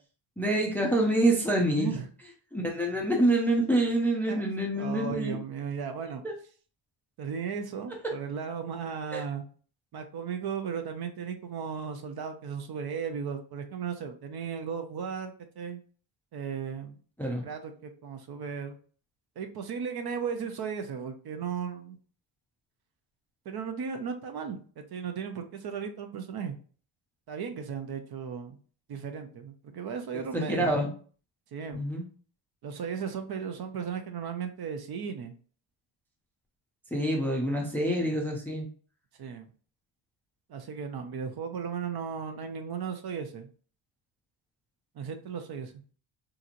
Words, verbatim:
Déjame salir. Na, na, na, na, na, na, na, na, na, na, na, Oh, Dios na. mío, ya, bueno, tenés eso, por el lado más, más cómico, pero también tenés como soldados que son súper épicos. Por ejemplo, no sé, tenés el God of War, ¿cachai? Eh, el Claro. Kratos que es como súper... Es imposible que nadie pueda decir soy ese, porque no... Pero no tiene, no está mal, ¿cachai? No tienen por qué ser realistas los personajes. Está bien que sean, de hecho, diferentes, porque para eso hay otros medios. Exagerado. Sí, Ujú. los soy ese son, pe- son personajes normalmente de cine. Sí, por alguna serie y cosas así. Sí. Así que no, en videojuegos por lo menos no, no hay ninguno soy ese. No existen los soy ese.